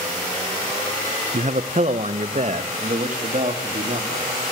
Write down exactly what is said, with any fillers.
You have a pillow on your bed, under which the bell should be mounted.